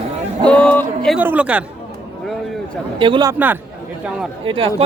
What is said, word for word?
তো এই গরুগুলো কার? এগুলো আপনার? এটা আমার। এটা